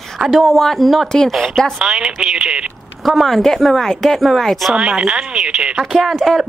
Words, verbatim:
I don't want nothing. That's line muted. Come on, get me right. Get me right, somebody. Line unmuted. I can't help